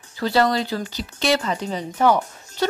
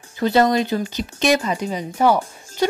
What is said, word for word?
조정을 좀 깊게 받으면서